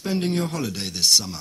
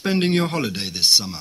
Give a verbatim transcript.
spending your holiday this summer?